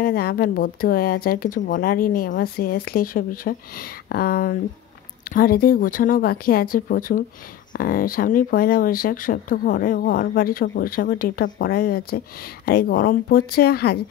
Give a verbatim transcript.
আবার ভর্তি হয়ে আছে, আর কিছু বলারই নেই আমার সিরিয়াসলি সব বিষয়। আর এদিকে গোছানো বাকি আছে প্রচুর। সামনেই পয়লা বৈশাখ, সব তো ঘরে ঘর বাড়ি সব পরিষ্কার করে টিপটাপ করাই আছে। আর এই গরম পড়ছে,